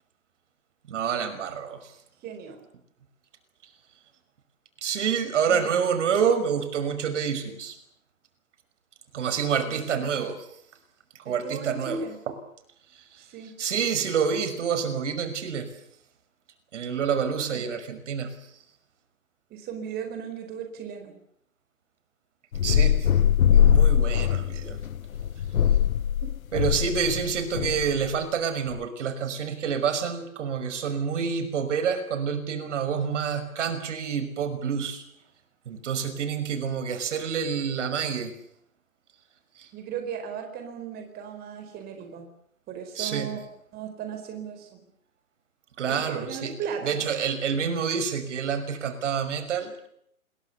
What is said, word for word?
No, la embarró. Genio. Sí, ahora nuevo, nuevo, me gustó mucho Teddy Swims. Como así como artista nuevo. Como artista nuevo. Sí. sí, sí lo vi, estuvo hace poquito en Chile. En el Lollapalooza y en Argentina. Hizo un video con un youtuber chileno. Sí, muy bueno el video. Pero sí, Teddy Swims siento que le falta camino, porque las canciones que le pasan como que son muy poperas cuando él tiene una voz más country y pop blues. Entonces tienen que como que hacerle la magia. Yo creo que abarcan un mercado más genérico, por eso sí. no, no están haciendo eso. Claro, sí. De hecho, él, él mismo dice que él antes cantaba metal